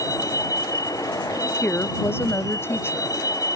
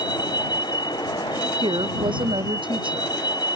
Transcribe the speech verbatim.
Here was another teacher.